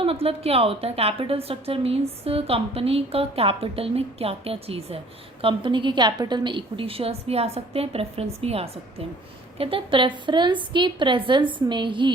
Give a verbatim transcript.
मतलब क्या होता है? कैपिटल स्ट्रक्चर मीन्स कंपनी का कैपिटल में क्या क्या चीज़ है। कंपनी के कैपिटल में इक्विटी शेयर्स भी आ सकते हैं, प्रेफरेंस भी आ सकते हैं। कहते हैं प्रेफरेंस की प्रेजेंस में ही